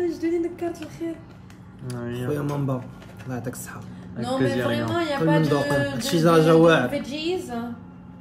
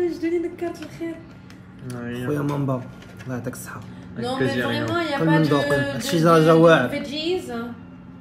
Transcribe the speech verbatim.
جدوني ذكرت الخير خويا مامبا الله يعطيك الصحه. نو مي فريمون يا با دو الشجره جواعر